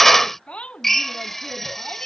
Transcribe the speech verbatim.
found you a good hiding